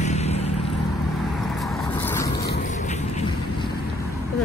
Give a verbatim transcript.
(no speech)